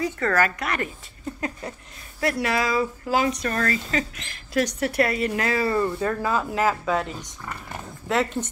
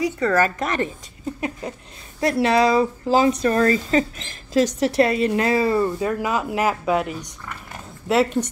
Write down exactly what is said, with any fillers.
Speaker, I got it. But no, long story, just to tell you, no, they're not nap buddies. They can